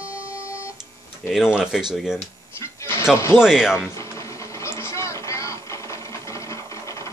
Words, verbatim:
Yeah, you don't want to fix it again. Kablam!